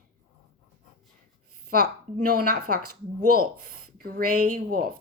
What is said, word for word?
Fo- no, not fox, wolf, gray wolf.